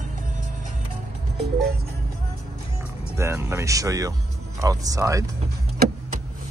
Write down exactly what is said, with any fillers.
Then let me show you outside.